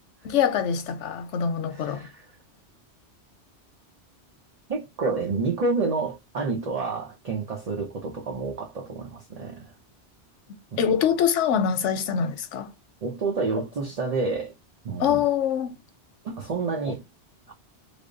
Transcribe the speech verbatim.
賑やかでしたか、子供の頃。結構ね、にこめの兄とは喧嘩することとかも多かったと思いますね。うえ、ん、弟さんは何歳下なんですか？弟はよっつ下で、うああん、ー、なんかそんなに